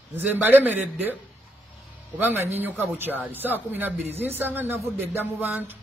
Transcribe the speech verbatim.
nze mbalemeredde kubanga nyinyuka bukyali saa kumi na bbiri zinsanga navudde dda mu bantu